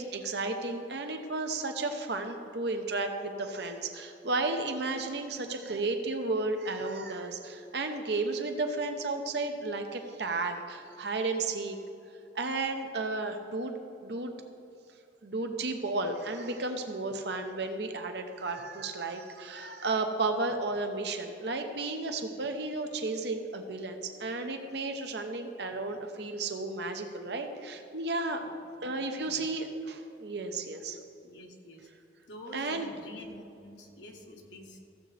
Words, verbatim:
exciting, and it was such a fun to interact with the friends while imagining such a creative world around us. And games with the friends outside like a tag, hide and seek, and uh, dude dude dodgy ball, and becomes more fun when we added cartoons like a power or a mission, like being a superhero chasing a villains, and it made running around feel so magical, right? Yeah, uh, if you see, yes, yes, Yes, yes. Those and uh, reenactments, yes, yes, please.